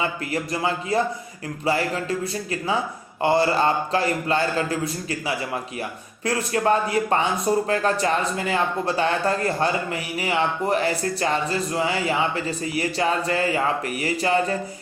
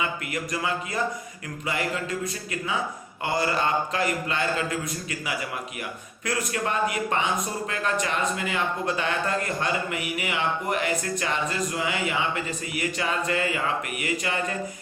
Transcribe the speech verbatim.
PF जमा किया, employ contribution कितना और आपका एम्प्लॉयर कंट्रीब्यूशन कितना जमा किया। फिर उसके बाद ये पाँच सौ रुपए का चार्ज मैंने आपको बताया था कि हर महीने आपको ऐसे चार्जेस जो हैं, यहाँ पे जैसे ये चार्ज है, यहाँ पे ये चार्ज है,